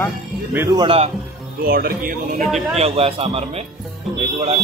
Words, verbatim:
मेदू वड़ा दो ऑर्डर किए तो उन्होंने डिप किया हुआ है सांभर में। मेदू वड़ा